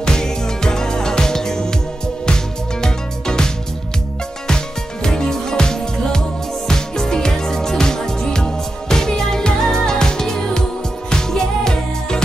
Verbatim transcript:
(no speech)